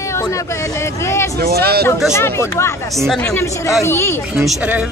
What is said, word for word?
قلنا الجيش والشرطه والشعب واحده. احنا مش ارهابيين، احنا مش ارهابيين.